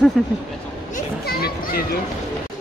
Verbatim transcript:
Les toutes les deux.